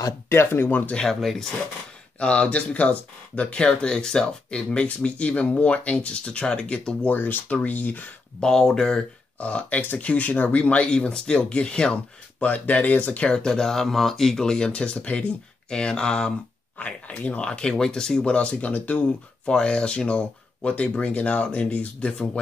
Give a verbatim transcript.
I definitely wanted to have Lady Sif. Uh, just because the character itself, it makes me even more anxious to try to get the Warriors three, Balder, uh, Executioner. We might even still get him, but that is a character that I'm uh, eagerly anticipating. And, um, I, I, you know, I can't wait to see what else he's going to do as far as, you know, what they bringing out in these different ways.